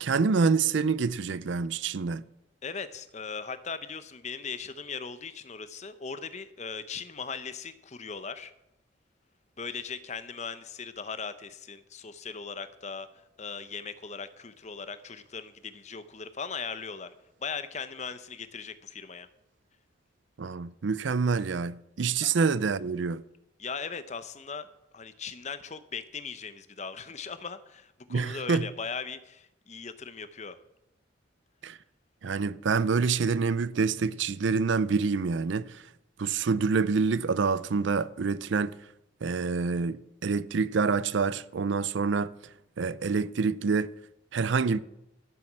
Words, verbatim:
Kendi mühendislerini getireceklermiş Çin'den. Evet, e, hatta biliyorsun benim de yaşadığım yer olduğu için orası, orada bir e, Çin mahallesi kuruyorlar. Böylece kendi mühendisleri daha rahat etsin, sosyal olarak da, e, yemek olarak, kültür olarak çocukların gidebileceği okulları falan ayarlıyorlar. Bayağı bir kendi mühendisini getirecek bu firmaya. Aa, mükemmel ya. İşçisine de değer veriyor. Ya evet, aslında hani Çin'den çok beklemeyeceğimiz bir davranış ama bu konuda öyle. Bayağı bir iyi yatırım yapıyor. Yani ben böyle şeylerin en büyük destekçilerinden biriyim yani. Bu sürdürülebilirlik adı altında üretilen eee, elektrikli araçlar, ondan sonra eee, elektrikli herhangi